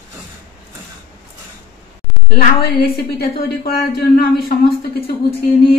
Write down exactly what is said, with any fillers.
লাউয়ের রেসিপিটা তৈরি করার জন্য আমি সমস্ত কিছু গুছিয়ে নিয়ে